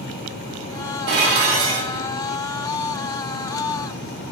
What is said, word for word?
(no speech)